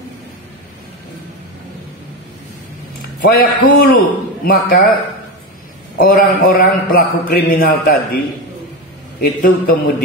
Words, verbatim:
Fayaqulu, maka orang-orang pelaku kriminal tadi itu kemudian